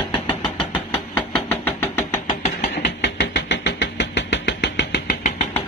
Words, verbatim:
(no speech)